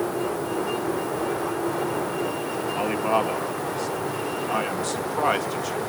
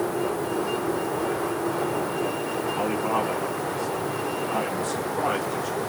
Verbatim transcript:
Alibaba, I am surprised at you.